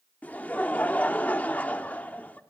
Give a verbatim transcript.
(no speech)